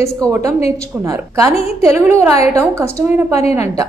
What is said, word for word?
చేసుకోవటం నేర్చుకున్నారు. కానీ తెలుగులో రాయటం కష్టమైన పనేనంట.